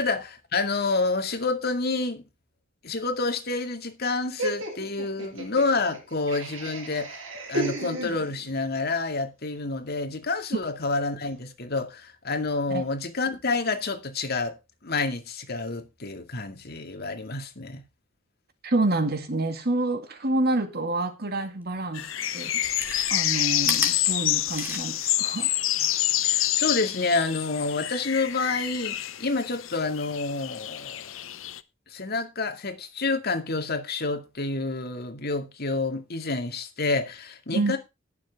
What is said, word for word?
ただ、あの、仕事に、仕事をしている時間数っていうのは、こう自分で、あの、コントロールしながらやっているので、時間数は変わらないんですけど、あの、時間帯がちょっと違う、毎日違うっていう感じはありますね。そうなんですね。そう、そうなるとワークライフバランスって、あの、どういう感じなんですか？そうですね。あの、私の場合、今ちょっとあの、背中、脊柱管狭窄症っていう病気を以前して、2うん。ヶ